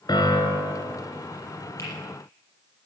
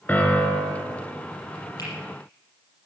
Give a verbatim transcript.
(no speech)